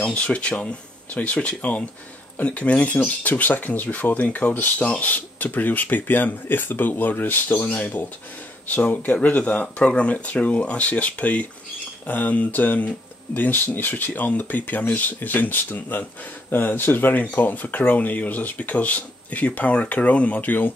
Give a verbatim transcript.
on switch on, so you switch it on and it can be anything up to two seconds before the encoder starts to produce P P M if the bootloader is still enabled. So get rid of that, program it through I C S P, and um, the instant you switch it on, the P P M is, is instant then. Uh, this is very important for Corona users, because if you power a Corona module